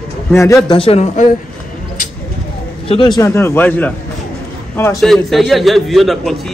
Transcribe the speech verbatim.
Mais on dit attention, non? Ce que je suis en train de voir ici là. C'est hier, j'ai vu un apprenti.